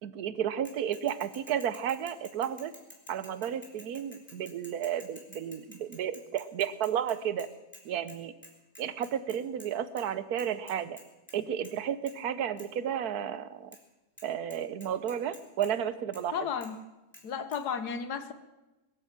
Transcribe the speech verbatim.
أنتِ أنتِ لاحظتِ في ح في كذا حاجة اتلاحظت على مدار السنين بال بال بال ب ب بيحصل لها كده، يعني يعني حتى الtrend بيأثّر على سعر الحاجة، أنتِ أنتِ لاحظتِ في حاجة قبل كده آآ الموضوع ده والّا أنا بس اللي بالاحظ؟ طبعًا، لأ طبعًا، يعني مثلًا